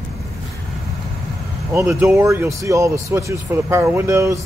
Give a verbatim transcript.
On the door, you'll see all the switches for the power windows.